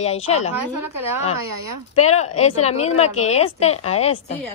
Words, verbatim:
Shela. Ajá, esa es la que le daban allá, allá. Pero es la misma que este a esta. Sí,